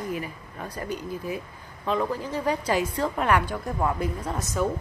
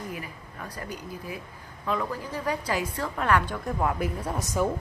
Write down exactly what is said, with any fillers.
này, nó sẽ bị như thế. Hoặc là có những cái vết chảy xước nó làm cho cái vỏ bình nó rất là xấu.